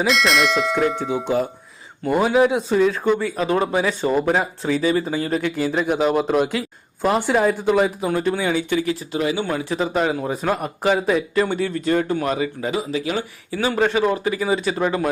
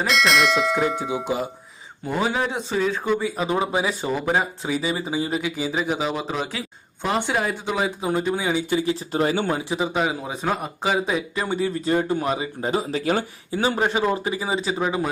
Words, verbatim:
Channel subscribe ചെയ്ത് നോക്കുക. മോഹൻലാൽ, സുരേഷ് ഗോപി, അതോടൊപ്പം തന്നെ ശോഭന, ശ്രീദേവി തുടങ്ങിയവരൊക്കെ കേന്ദ്ര കഥാപാത്രമാക്കി ഫാസിൽ ആയിരത്തി തൊള്ളായിരത്തി തൊണ്ണൂറ്റി മൂന്ന് അണിയിച്ചൊരുക്കിയ ചിത്രമായിരുന്നു മണിച്ചിത്രത്താഴ് എന്ന് പറയുന്നത്. അക്കാലത്ത് ഏറ്റവും വലിയ വിജയമായിട്ട് മാറിയിട്ടുണ്ടായിരുന്നു. എന്തൊക്കെയാണ് ഇന്നും പ്രേക്ഷകർ ഓർത്തിരിക്കുന്ന ഒരു ചിത്രമായിട്ട്